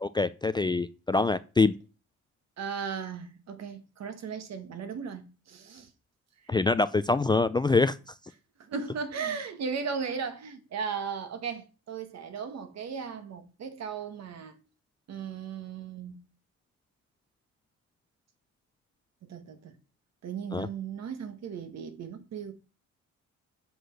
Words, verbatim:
Ok, thế thì tôi đoán là tim. Ờ, ok, congratulations, bạn nói đúng rồi. Thì nó đập thì sống nữa, đúng thiệt. Nhiều khi con nghĩ rồi. Uh, ok, tôi sẽ đố một cái một cái câu mà um... từ từ từ tự nhiên à. Nói xong cái bị bị bị mất view.